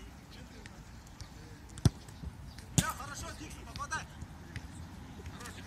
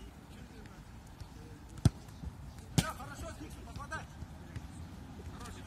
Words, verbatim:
Хорошо, Дикси, попадай.